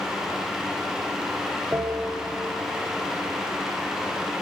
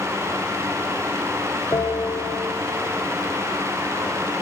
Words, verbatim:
(no speech)